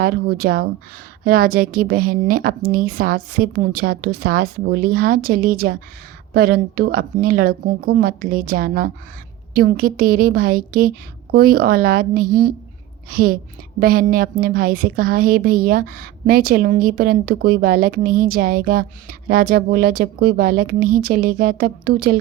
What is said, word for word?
तैयार हो जाओ। राजा की बहन ने अपनी सास से पूछा तो सास बोली, हाँ चली जा, परंतु अपने लड़कों को मत ले जाना, क्योंकि तेरे भाई के कोई औलाद नहीं है। बहन ने अपने भाई से कहा, हे भैया मैं चलूँगी, परंतु कोई बालक नहीं जाएगा। राजा बोला, जब कोई बालक नहीं चलेगा तब तू चल